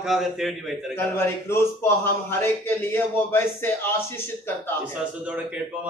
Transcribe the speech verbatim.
தேடி வைத்திருக்கிறார். கல்வாரி क्रूस को हम हर एक के लिए वो वैसे आशीषित करता है. விசுவாசத்தோட கேட்போம்.